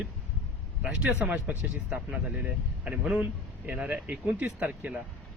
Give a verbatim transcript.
राष्ट्रीय समाज पक्षाची स्थापना झालेली आहे आणि म्हणून येणाऱ्या एकोणतीस तारखेला